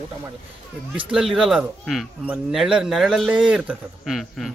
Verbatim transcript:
ಊಟ ಮಾಡಿ ಬಿಸಿಲಲ್ಲಿ ಇರಲ್ಲ ಅದು, ನೆರಳ ನೆರಳಲ್ಲೇ ಇರ್ತದೆ ಅದು.